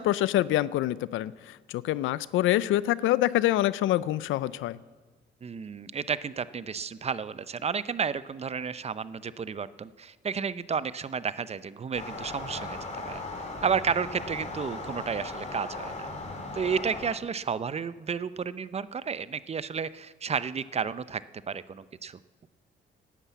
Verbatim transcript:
প্রশ্বাসের ব্যায়াম করে নিতে পারেন। চোখে মাস্ক পরে শুয়ে থাকলেও দেখা যায় অনেক সময় ঘুম সহজ হয়। হুম, এটা কিন্তু আপনি বেশ ভালো বলেছেন। অনেকের না এরকম ধরনের সামান্য যে পরিবর্তন, এখানে কিন্তু অনেক সময় দেখা যায় যে ঘুমের কিন্তু সমস্যা হয়ে যেতে পারে। আবার কারোর ক্ষেত্রে কিন্তু কোনটাই আসলে কাজ হয় না। তো এটা কি আসলে সবার এর উপরে নির্ভর করে? নাকি আসলে শারীরিক কারণও থাকতে পারে কোনো কিছু?